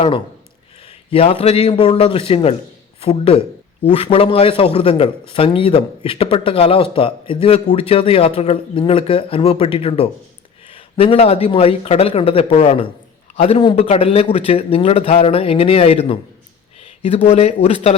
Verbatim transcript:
ആണോ? യാത്ര ചെയ്യുമ്പോഴുള്ള ദൃശ്യങ്ങൾ, ഫുഡ്, ഊഷ്മളമായ സൗഹൃദങ്ങൾ, സംഗീതം, ഇഷ്ടപ്പെട്ട കാലാവസ്ഥ എന്നിവ കൂടിച്ചേർന്ന യാത്രകൾ നിങ്ങൾക്ക് അനുഭവപ്പെട്ടിട്ടുണ്ടോ? നിങ്ങൾ ആദ്യമായി കടൽ കണ്ടത് എപ്പോഴാണ്? അതിനു മുമ്പ് കടലിനെക്കുറിച്ച് നിങ്ങളുടെ ധാരണ എങ്ങനെയായിരുന്നു? ഇതുപോലെ ഒരു സ്ഥലത്ത്